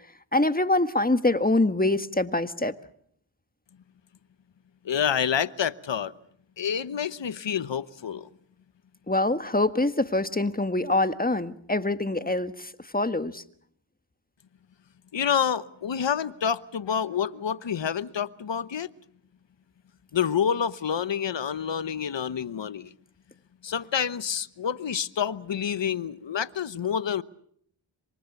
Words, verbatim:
and everyone finds their own way step by step. Yeah, I like that thought. It makes me feel hopeful. Well, hope is the first income we all earn, everything else follows. You know, we haven't talked about what, what we haven't talked about yet, the role of learning and unlearning in earning money. Sometimes what we stop believing matters more than